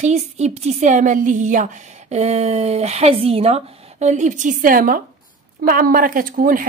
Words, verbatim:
قيس ابتسامة اللي هي حزينة. الابتسامة معمرة كتكون